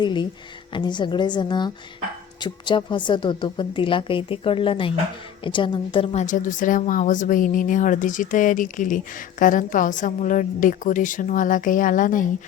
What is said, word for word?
दिली आणि सगळेजण चुपचाप हसत होतो, पण तिला काही ते कळलं नाही. याच्यानंतर माझ्या दुसऱ्या मावस बहिणीने हळदीची तयारी केली, कारण पावसामुळं डेकोरेशनवाला काही आला नाही.